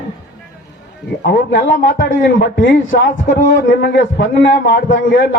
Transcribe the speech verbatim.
ಅವ್ರನ್ನೆಲ್ಲ ಮಾತಾಡಿದೀನಿ. ಬಟ್ ಈ ಶಾಸಕರು ನಿಮಗೆ ಸ್ಪಂದನೆ ಮಾಡ್ದಂಗೆ